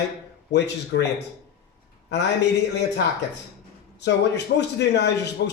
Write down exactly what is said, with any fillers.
which is great. And I immediately attack it. So what you're supposed to do now is you're supposed